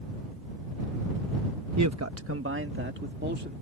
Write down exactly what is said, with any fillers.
You've got to combine that with Bolshevik